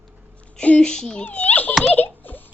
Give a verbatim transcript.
Tschüssi.